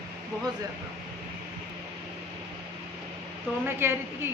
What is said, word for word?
बहुत ज़्यादा। तो मैं कह रही थी कि